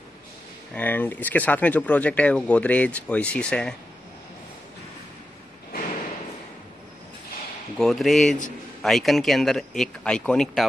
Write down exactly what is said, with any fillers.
And इसके साथ में जो प्रोजेक्ट है वो गोदरेज ओएसिस है। गोदरेज आइकन के अंदर एक आइकॉनिक टावर